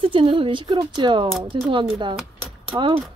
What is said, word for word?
찌는 소리 시끄럽죠? 죄송합니다. 아유.